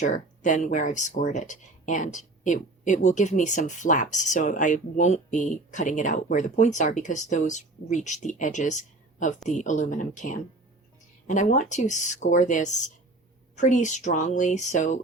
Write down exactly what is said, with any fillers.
than where I've scored it. And it it will give me some flaps, so I won't be cutting it out where the points are because those reach the edges of the aluminum can. And I want to score this pretty strongly, so